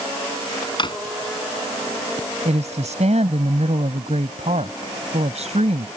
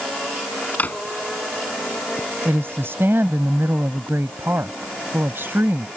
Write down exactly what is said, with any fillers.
It is to stand in the middle of a great park, full of streams,